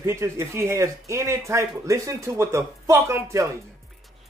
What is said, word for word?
pictures. If she has any type of, listen to what the fuck I'm telling you.